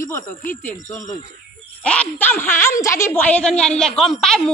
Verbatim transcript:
কিবতো কি টেনশন লৈছে একদম হাম জাদি বয়েজনী আনিলে গম পাই